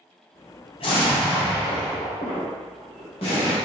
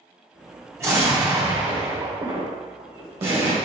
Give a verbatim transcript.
(no speech)